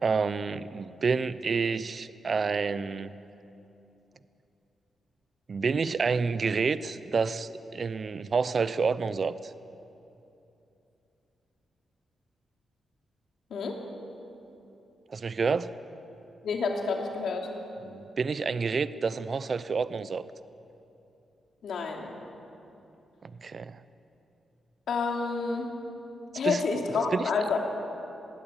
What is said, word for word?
Ähm, bin ich ein bin ich ein Gerät, das im Haushalt für Ordnung sorgt? Hm? Hast du mich gehört? Ne, ich habe dich grad nicht gehört. Bin ich ein Gerät, das im Haushalt für Ordnung sorgt? Nein. Okay. Ähm, Was bist hätte ich was bin drauf ich also denn?